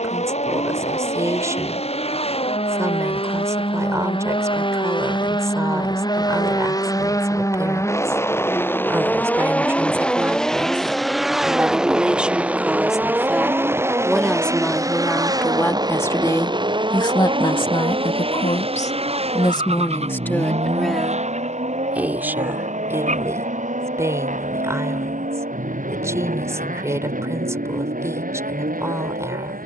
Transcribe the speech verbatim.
principle of association. Some men classify objects by color and size and other accidents of appearance, others by intrinsic likeness, and by the relation of cause and effect. What else am I who laughed or wept yesterday? You slept last night like a corpse, and this morning stood and read Asia, Italy, Spain, and the islands, the genius and creative principle of each and of all eras.